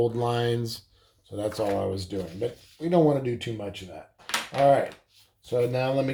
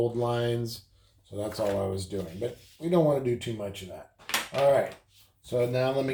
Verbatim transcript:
old lines. So that's all I was doing. But we don't want to do too much of that. All right. So now let me